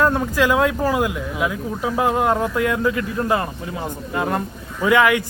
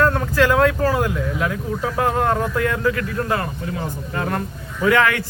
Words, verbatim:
നമുക്ക് ചെലവായി പോണതല്ലേ. എല്ലാവരും കൂട്ടുമ്പോൾ അറുപത്തയ്യായിരം രൂപ കിട്ടിയിട്ടുണ്ടാവണം ഒരു മാസം. കാരണം ഒരാഴ്ച